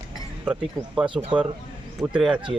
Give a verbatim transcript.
પ્રતિક ઉપવાસ ઉપર ઉતર્યા છીએ.